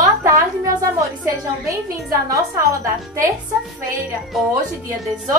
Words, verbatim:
Boa tarde, meus amores, sejam bem-vindos à nossa aula da terça-feira, hoje, dia dezoito